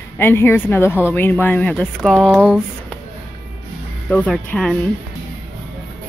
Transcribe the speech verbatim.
And here's another Halloween one. We have the skulls. Those are ten.